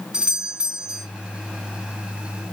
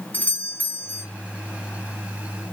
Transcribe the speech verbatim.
(no speech)